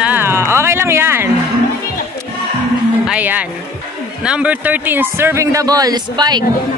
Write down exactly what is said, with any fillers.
Ah, okay lang yan. Ayan. Number thirteen, serving the ball. Spike.